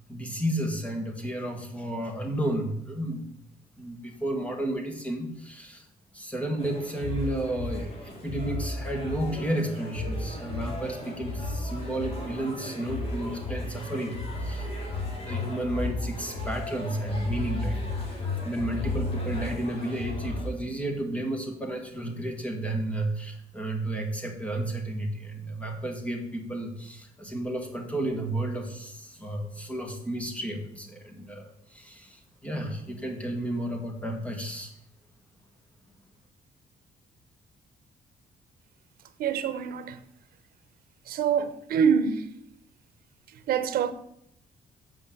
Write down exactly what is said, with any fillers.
diseases and the fear of uh, unknown. Mm. Before modern medicine, sudden deaths and uh, epidemics had no clear explanations. Uh, vampires became symbolic villains, you know, to explain suffering. The human mind seeks patterns and meaning, right? When multiple people died in a village, it was easier to blame a supernatural creature than uh, uh, to accept the uncertainty. And uh, vampires gave people a symbol of control in a world of uh, full of mystery, I would say. And uh, yeah, you can tell me more about vampires. Yeah, sure, why not? So let's talk